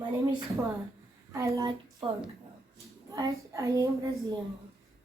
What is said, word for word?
My name is Juan. I like pork. I, I am Brazilian.